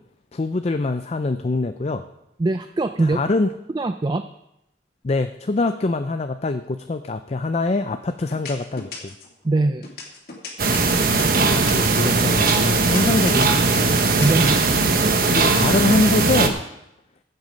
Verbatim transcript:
부부들만 사는 동네고요. 네, 학교 앞인데요? 다른 초등학교 앞? 네, 초등학교만 하나가 딱 있고 초등학교 앞에 하나에 아파트 상가가 딱 있고. 네. 다른 한 곳에